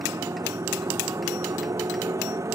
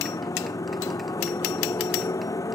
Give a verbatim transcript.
(no speech)